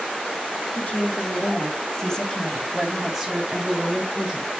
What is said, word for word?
He came from Vienna, Caesar County, where he had served under William Clinton.